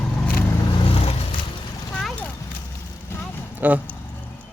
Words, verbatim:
ആ